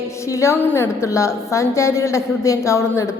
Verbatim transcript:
ഷിലോങ്ങിനടുത്തുള്ള സഞ്ചാരികളുടെ ഹൃദയം കവർന്നെടുത്ത